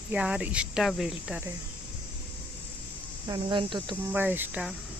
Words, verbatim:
ಯಾರು ಇಷ್ಟ ಬೀಳ್ತಾರೆ. ನನಗಂತೂ ತುಂಬ ಇಷ್ಟ.